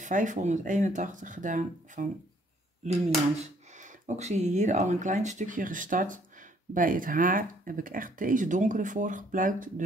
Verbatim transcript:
vijfhonderdeenentachtig gedaan van Luminance. Ook zie je hier al een klein stukje gestart. Bij het haar heb ik echt deze donkere voor gebruikt.